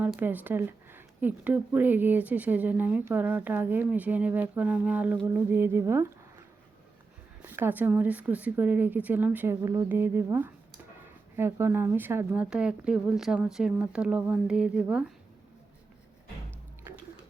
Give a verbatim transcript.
আমার পেঁয়াজটা একটু পুড়ে গিয়েছে, সেই জন্য আমি কড়াটা আগে মিশিয়ে নেব। এখন আমি আলুগুলো দিয়ে দিব, কাঁচামরিচ কুচি করে রেখেছিলাম সেগুলো দিয়ে দিব। এখন আমি স্বাদ মতো এক টেবিল চামচের মতো লবণ দিয়ে দিব।